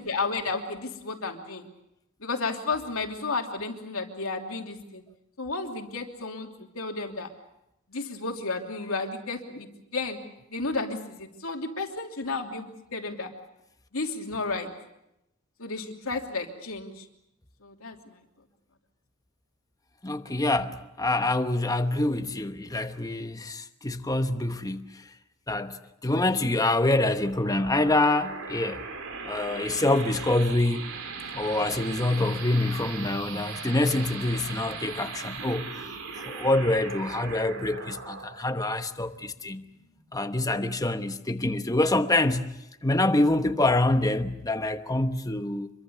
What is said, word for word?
be aware that okay, this is what I'm doing. Because at first it might be so hard for them to know that they are doing this thing. So once they get someone to tell them that this is what you are doing, you are addicted to it, then they know that this is it. So the person should now be able to tell them that this is not right. So they should try to like change. So that's my thought about that. Okay, yeah, I, I would agree with you. Like we s- discussed briefly, that the moment you are aware there's a problem, either a, uh, a self-discovery or as a result of being informed by others, the next thing to do is to now take action. Oh, what do I do? How do I break this pattern? How do I stop this thing? Uh, this addiction is taking its toll. Because sometimes it may not be even people around them that might come to